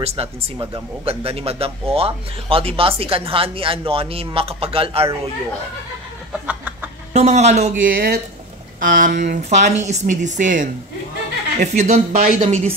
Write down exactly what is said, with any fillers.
First natin si Madam O. Ganda ni Madam O. O, diba si kanhan ni ano, ni Macapagal Arroyo. No, mga kalugit, um, funny is medicine. If you don't buy the medicine,